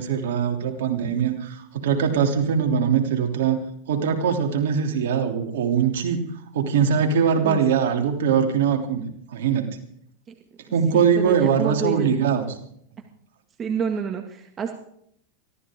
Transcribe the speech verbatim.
cerrada, otra pandemia, otra catástrofe, nos van a meter otra, otra cosa, otra necesidad o, o un chip o quién sabe qué barbaridad, algo peor que una vacuna. Imagínate. Un Sí, pero código es de que como barras tú dices, obligados. sí, no, no, no, no.